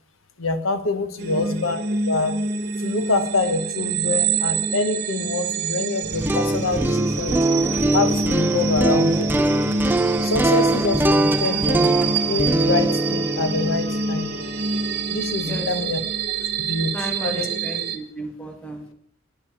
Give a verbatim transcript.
You're accountable to your husband, you are to look after your children, and anything you want to do, any of your personal decisions have to revolve around them. Success is also rooted in doing the right thing at the right time. This is the time we Yes, are supposed to build. time management is important.